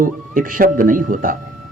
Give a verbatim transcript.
तो एक शब्द नहीं होता।